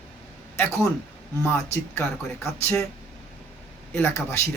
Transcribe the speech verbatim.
এখন মা চিৎকার করে কাঁদছে, এলাকাবাসীরা